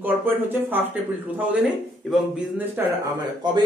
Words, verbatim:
corporate হচ্ছে first April two thousand এ এবং বিজনেসটা কবে